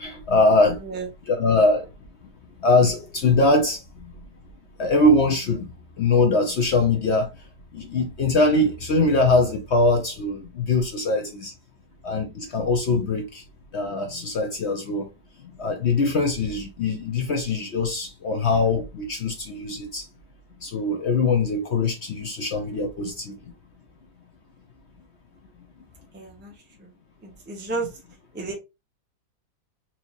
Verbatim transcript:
Uh, uh, as to that, everyone should know that social media i- entirely social media has the power to build societies, and it can also break uh, society as well. Uh, the difference is the difference is just on how we choose to use it. So everyone is encouraged to use social media positively. Yeah, that's true. It's it's just it,